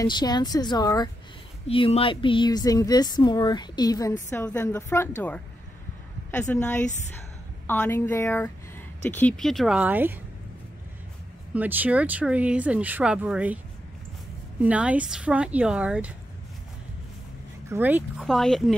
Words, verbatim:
And chances are you might be using this more even so than the front door. Has a nice awning there to keep you dry. Mature trees and shrubbery. Nice front yard. Great quiet neighborhood.